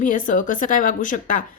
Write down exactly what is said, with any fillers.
तुम्ही असं कसं काय वागू शकता?